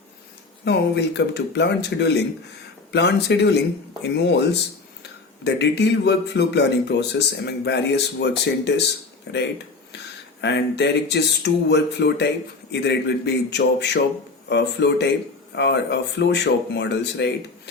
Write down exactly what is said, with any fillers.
Now we'll come to plant scheduling. Plant scheduling involves the detailed workflow planning process among various work centers, right? And there exists two workflow type. Either it will be job shop uh, flow type or uh, flow shop models, right?